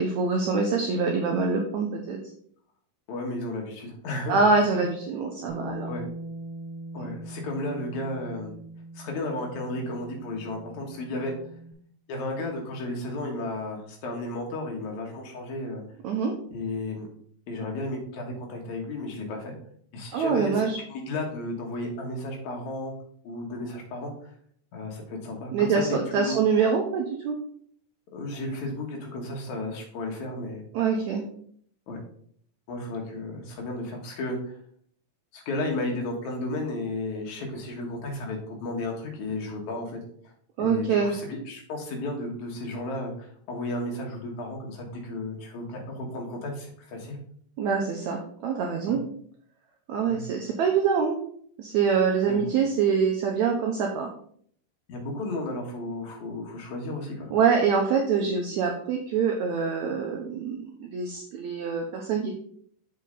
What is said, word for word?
Il faut ouvrir son message, il va il va mal le prendre peut-être. Ouais, mais ils ont l'habitude. Ah, ils ont l'habitude, bon ça va alors. Ouais, ouais, c'est comme là, le gars, hem, ce serait bien d'avoir un calendrier comme on dit pour les jours importants parce qu'il y avait il y avait un gars de quand j'avais seize ans, il m'a c'était un de mes mentors et il m'a vachement changé, heu Mmh mh. et mmh et j'aurais bien aimé garder contact avec lui, mais je l'ai pas fait et si Oh j'avais cette dommage. technique-là de d'envoyer un message par an ou deux messages par an, heu, ça peut être sympa. Mais Comme tu as ça tu son tu as son toujours numéro? Pas du tout? Heu, j'ai le Facebook, les trucs comme ça, ça je pourrais le faire, mais OK. ouais, ouais, faudrait que ce serait bien de le faire parce que ce gars-là, il m'a aidé dans plein de domaines et je sais que si je le contacte, ça va être pour demander un truc et je veux pas en fait et du coup, OK. c'est bi je pense c'est bien de de ces gens-là, heu, envoyer un message ou deux par an comme ça dès que tu veux ga reprendre contact, c'est plus facile. Bah, c'est ça. Non, tu as Ouais, raison. Ah ouais, ouais. c'est c'est pas évident, hein. C'est, heu, les Ouais. amitiés, c'est ça vient comme ça part. Il y a beaucoup de monde alors faut faut faut choisir aussi, quoi. Ouais et en fait, heu, j'ai aussi appris que, hem, les s les, heu, personnes qui